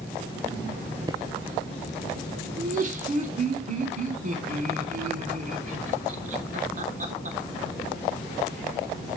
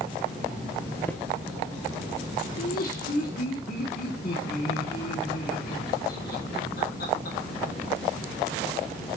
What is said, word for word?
(no speech)